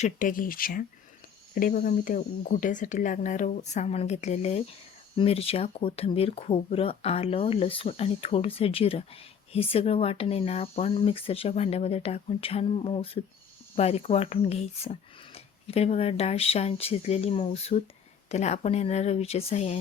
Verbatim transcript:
शिट्ट्या घ्यायच्या. इकडे बघा मी ते घोट्यासाठी लागणारं सामान घेतलेलं आहे. मिरच्या, कोथिंबीर, खोबरं, आलं, लसूण आणि थोडंसं जिरं. हे सगळं वाटण आहे ना आपण मिक्सरच्या भांड्यामध्ये टाकून छान मऊसूत बारीक वाटून घ्यायचं. इकडे बघा डाळ छान शिजलेली मऊसूत. त्याला आपण यांना रवीच्या साह्याने